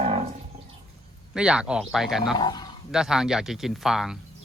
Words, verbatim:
ไม่อยากออกไปกันเนาะด้านทางอยากจะกินฟาง